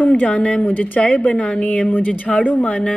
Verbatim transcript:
तुम जाना है, मुझे चाय बनानी है, मुझे झाड़ू मारना है।